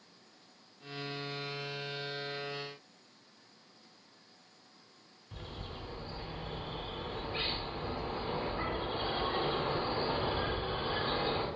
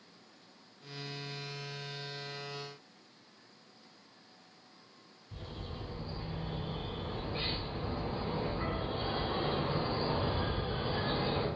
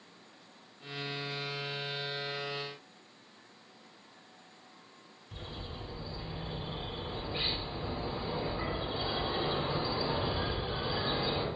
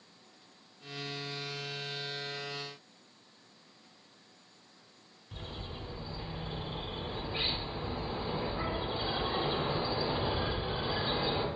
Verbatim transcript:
(no speech)